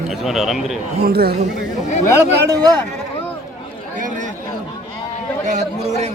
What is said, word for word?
ಯಜಮಾನ್ರಿ ಆರಾಮಿದ್ರಿ? ಹ್ಞೂ ರೀ ಆರಾಮ. ಹದಿಮೂರುವರೆ